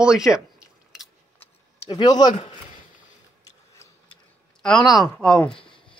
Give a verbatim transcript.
Holy shit. It feels like, I don't know, oh,